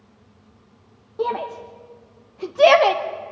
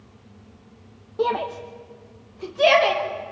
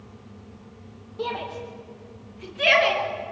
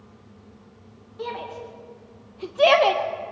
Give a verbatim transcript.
Damn it! Damn it!